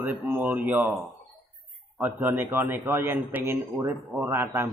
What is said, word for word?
urip mulya. Aja neka-neka yen pengin urip ora tambah